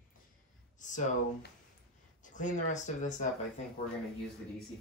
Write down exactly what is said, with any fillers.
So, to clean the rest of this up, I think we're going to use the D C